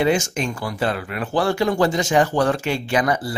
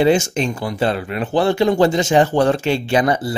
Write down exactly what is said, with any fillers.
es encontrarlo. El primer jugador que lo encuentre será el jugador que gana la